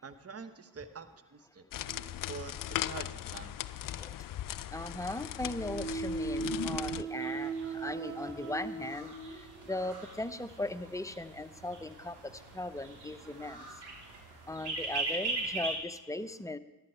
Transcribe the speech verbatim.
I'm trying to stay optimistic, but it's hard sometimes. Uh-huh, I know what you mean. On the an- I mean, on the one hand, the potential for innovation and solving complex problems is immense. On the other, job displacement